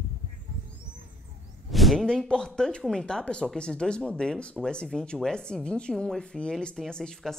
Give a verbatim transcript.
E ainda é importante comentar, pessoal, que esses dois modelos, o S vinte e o S vinte e um F I, eles têm a certificação